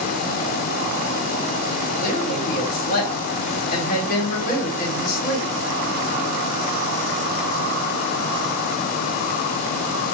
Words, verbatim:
Clearly he had slept and had been removed in his sleep.